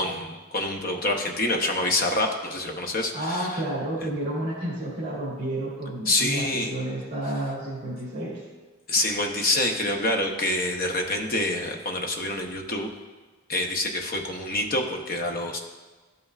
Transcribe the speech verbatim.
con un productor argentino que se llama Bizarrap, no sé si lo conoces. Ah, claro, tuvieron una canción que la rompieron con la canción Sí, esta cincuenta y seis. cincuenta y seis creo, claro, que de repente cuando lo subieron en YouTube, eh, dice que fue como un hito porque a los